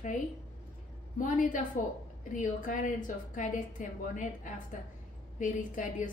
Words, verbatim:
Okay, monitor for reoccurrence of cardiac tamponade after pericardial